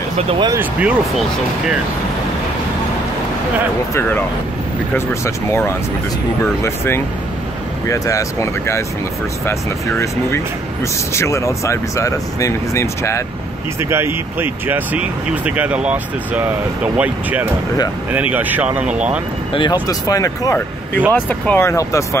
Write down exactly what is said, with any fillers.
But the weather's beautiful, so who cares? Alright, we'll figure it out. Because we're such morons with this Uber Lyft thing, we had to ask one of the guys from the first Fast and the Furious movie, who's chilling outside beside us. His name, his name's Chad. He's the guy, he played Jesse. He was the guy that lost his, uh, the white Jetta. Yeah. And then he got shot on the lawn. And he helped us find a car. He yeah. lost a car and helped us find